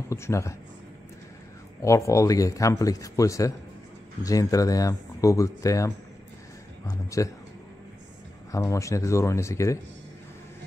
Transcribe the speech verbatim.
xuddi shunaqa orqa oldiga komplekt qilib qo'ysa, Gentra'da ham, Cobalt'da ham, menimcha hamma mashinada zo'r o'ynasa kerak.